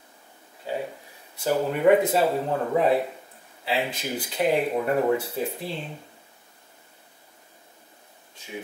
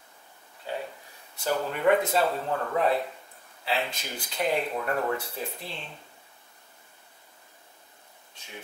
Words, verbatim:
Okay, so when we write this out, we want to write and choose k, or in other words, fifteen.